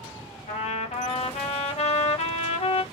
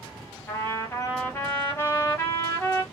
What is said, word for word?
(no speech)